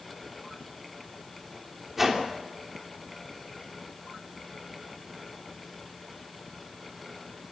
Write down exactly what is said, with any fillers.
(no speech)